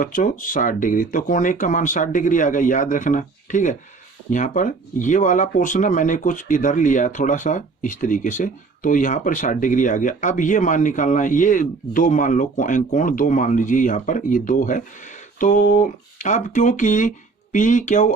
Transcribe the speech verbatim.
बच्चों साठ डिग्री, तो कोण एक का मान साठ डिग्री आ गया, याद रखना। ठीक है, यहाँ पर ये वाला पोर्शन है मैंने कुछ इधर लिया थोड़ा सा इस तरीके से, तो यहाँ पर साठ डिग्री आ गया। अब ये मान निकालना है, ये दो मान लो, कोण दो मान लीजिए, यहाँ पर ये दो है। तो अब क्योंकि पी क्यू